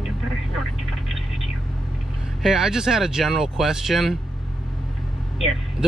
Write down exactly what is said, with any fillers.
Hey, I just had a general question. Yes. The